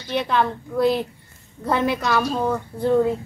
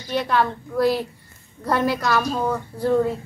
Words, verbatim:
ये काम कोई घर में काम हो ज़रूरी